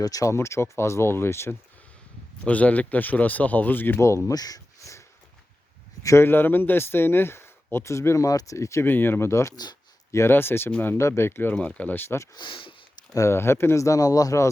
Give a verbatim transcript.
Çamur çok fazla olduğu için. Özellikle şurası havuz gibi olmuş. Köylerimin desteğini otuz bir Mart iki bin yirmi dört yerel seçimlerinde bekliyorum arkadaşlar. Hepinizden Allah razı olsun.